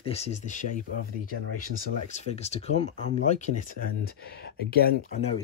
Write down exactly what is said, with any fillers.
this is the shape of the Generation Select figures to come. I'm liking it, and again, I know